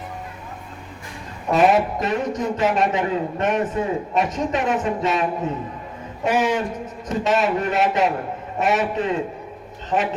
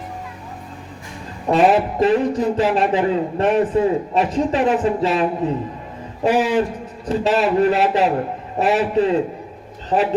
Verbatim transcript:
आप कोई चिंता ना करें, मैं इसे अच्छी तरह समझाऊंगी और चुनाव मिलाकर आपके